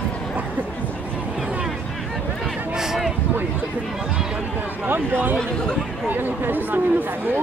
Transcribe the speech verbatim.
I'm blind.